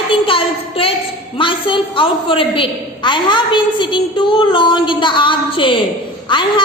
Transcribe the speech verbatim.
I think I will stretch myself out for a bit. I have been sitting too long in the armchair. I have